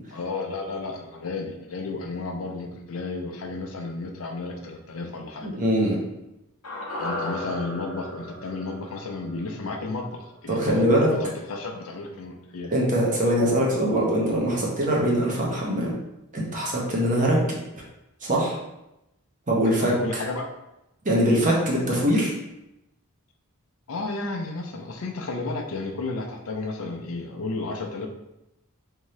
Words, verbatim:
اه لا لا لا، غالي غالي، وانواع برضه ممكن تلاقي حاجه مثلا المتر عامله لك تلات آلاف ولا حاجه. امم. انت مثلا المطبخ، انت بتعمل مطبخ مثلا بيلف معاك المطبخ، طب تجيب خلي بالك، قطعه الخشب بتعمل لك من ايه. انت ثواني هسألك سؤال برضه، انت لما حسبت لي أربعين ألف على الحمام، انت حسبت ان انا هركب صح؟ طب هتركب كل حاجه والفك؟ بقى. يعني بالفك بالتفوير؟ اه يعني مثلا، اصل انت خلي بالك يعني كل اللي هتحتاجه مثلا ايه، قول عشرة آلاف